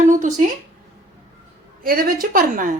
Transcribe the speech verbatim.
ਨੂੰ ਤੁਸੀਂ ਇਹਦੇ ਵਿੱਚ ਭਰਨਾ ਹੈ।